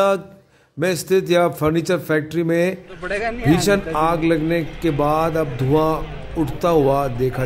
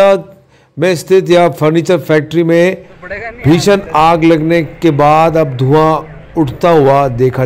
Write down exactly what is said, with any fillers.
में स्थित या फर्नीचर फैक्ट्री में भीषण आग लगने के बाद अब धुआं उठता हुआ देखा